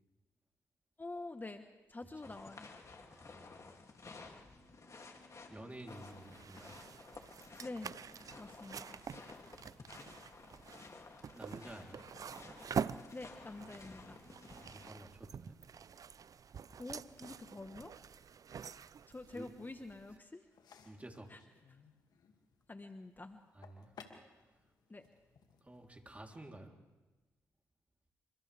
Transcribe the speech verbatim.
어, 네. 자주 나와요. 연예인인가요? 네, 맞습니다. 남자예요? 네, 남자입니다. 바로 맞춰도 되나요? 오, 이렇게 바로요? 저, 제가 음. 보이시나요, 혹시? 유재석. 아닙니다. 아니요. 네. 어, 혹시 가수인가요?